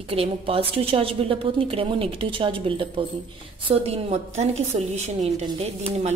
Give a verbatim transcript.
ఇక్కడేమో positive charge buildup అవుతుంది, ఇక్కడేమో నెగిటివ్ ఛార్జ్ బిల్డప్ అవుతుంది. సో దీని మొత్తానికి సొల్యూషన్ ఏంటంటే దీన్ని